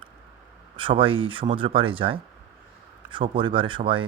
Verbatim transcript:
সবাই সমুদ্র পাড়ে যায়, সপরিবারে সবাই